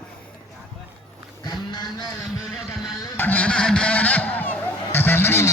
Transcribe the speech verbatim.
กำนันได้ลำพูนก็กำนันรู้ปัญหาหน้าเดียวนะแต่ผมไม่ได้